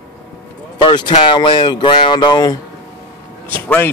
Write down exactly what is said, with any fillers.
First time laying ground on spring